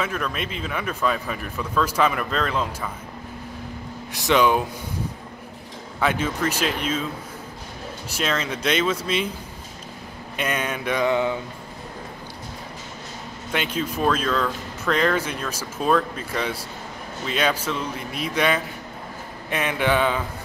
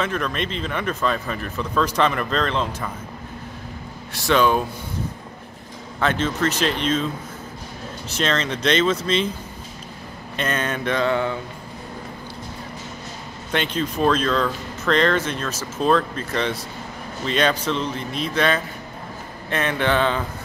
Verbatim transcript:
or maybe even under five hundred for the first time in a very long time. So I do appreciate you sharing the day with me, and uh, thank you for your prayers and your support, because we absolutely need that. And uh,